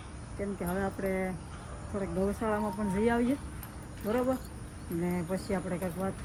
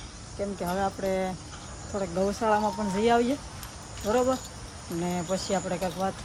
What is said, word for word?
કેમ કે હવે આપણે થોડાક ગૌશાળામાં પણ જઈ આવીએ, બરાબર, ને પછી આપણે કંઈક વાત